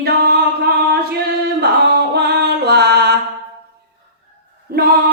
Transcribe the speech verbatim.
đo khó chứ bảo hoa loà nó